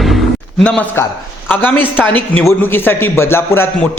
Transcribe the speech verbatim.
नमस्कार. आगामी स्थानिक निवडणुकीसाठी बदलापुरात मोठी